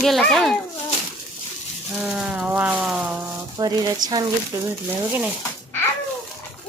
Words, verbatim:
गेला का? हां वा वा वा, परीला छान गिफ्ट भेटलं हो की नाही?